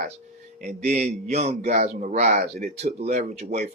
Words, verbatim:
and then young guys on the rise, and it took the leverage away from